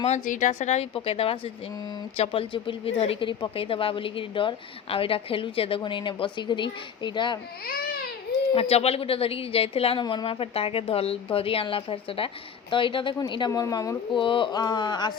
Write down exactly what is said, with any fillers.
much इटा सेटा भी पकईदबा से चपल चुपिल भी धरिकी पकईदबा बोलिकी डर आईटा खेलुचे देखुन इने बसिकी इटा चपल गुटे धरिकी जाइथिला न मोर माँ फिर ताके धरी आनला फिर सेटा तो इटा देखुन इटा मोर मामुर पुओ